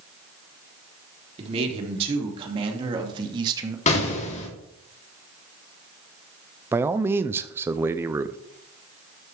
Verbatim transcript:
It made him too commander of the Eastern... By all means, said Lady Ruth.